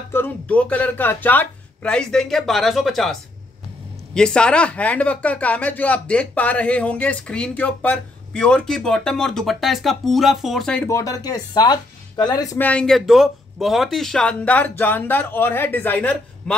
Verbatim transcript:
करूं दो कलर का चार्ट, प्राइस देंगे बारह सौ पचास। ये सारा हैंडवर्क का काम है जो आप देख पा रहे होंगे स्क्रीन के ऊपर। प्योर की बॉटम और दुपट्टा इसका पूरा फोर साइड बॉर्डर के साथ। कलर इसमें आएंगे दो, बहुत ही शानदार जानदार और है डिजाइनर।